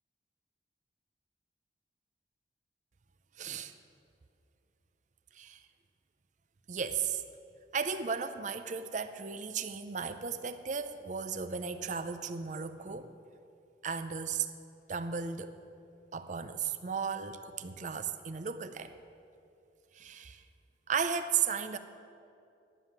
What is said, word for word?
Yes. I think one of my trips that really changed my perspective was uh, when I traveled through Morocco and uh, stumbled upon a small cooking class in a local town. I had signed